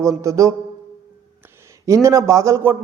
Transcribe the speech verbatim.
ಇಂದಿನ ಬಾಗಲಕೋಟ್